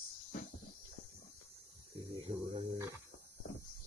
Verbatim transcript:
Ini hiburannya.